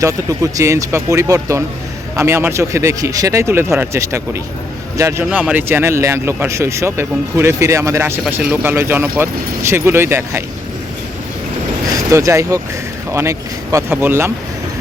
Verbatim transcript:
যতটুকু চেঞ্জ বা পরিবর্তন আমি আমার চোখে দেখি সেটাই তুলে ধরার চেষ্টা করি, যার জন্য আমার এই চ্যানেল ল্যান্ড লোকাল শৈশব, এবং ঘুরে ফিরে আমাদের আশেপাশের লোকালয় জনপদ সেগুলোই দেখাই। তো যাই হোক, অনেক কথা বললাম।